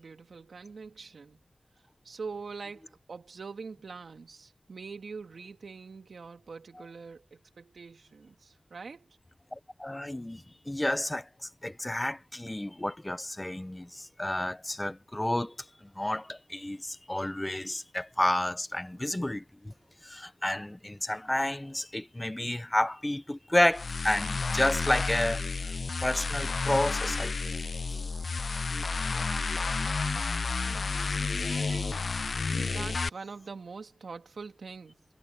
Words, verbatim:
Beautiful connection. So, like observing plants made you rethink your particular expectations, right? Uh, y- yes, ex- exactly what you're saying is uh, it's a growth, not is always a fast and visibility. And in sometimes it may be happy to quack and just like a personal process, I think. That's one of the most thoughtful things.